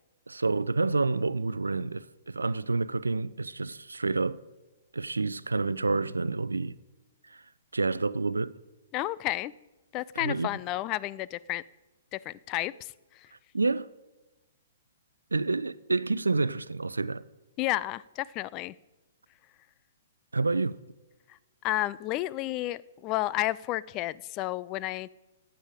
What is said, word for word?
So depends on what mood we're in. If if I'm just doing the cooking, it's just straight up. If she's kind of in charge, then it'll be jazzed up a little bit. Oh, okay. That's kind of But fun though, having the different different types. yeah, it, it, it keeps things interesting. I'll say that. Yeah, definitely. How about you? Um, lately, well, I have four kids, so when I